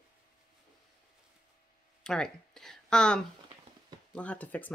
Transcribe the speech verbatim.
All right. Um, I'll have to fix my